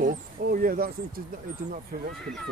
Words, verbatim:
Oh yeah, that's it. Does not, it does not feel what's coming through.